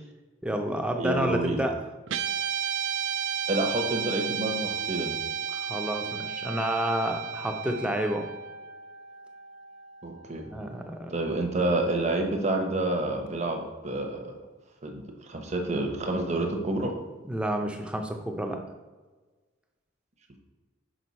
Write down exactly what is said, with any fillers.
يلا ابدا انا يلا ولا بينا. تبدا؟ لا، حط انت لعيب في دماغك وهبتدي انا. خلاص ماشي، انا حطيت لعيبه. اوكي. آه، طيب انت اللعيب بتاعك ده بيلعب آه، في الد- في الخمسات الخمس دوريات الكبرى؟ لا مش في الخمسه الكبرى لا.